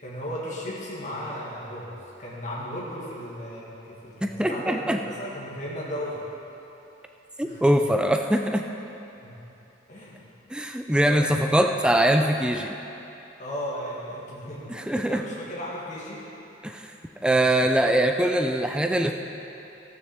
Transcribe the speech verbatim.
كان هو كيس شيبسي ومعاه برجر، كان عند برجر في ال في في الكانتين عندنا في المدرسة، كان فاهمنا إن ده أوفر. اوفر اه. بيعمل صفقات على عيال في كيجي. اه يعني انت مش فاكر احمد كيجي؟ آه لا، يعني كل الحاجات اللي